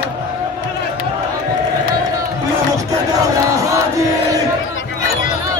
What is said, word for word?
يا مقتدى يا هادي